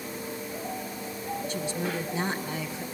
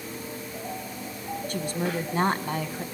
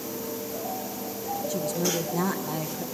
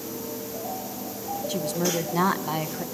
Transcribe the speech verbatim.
She was murdered not by a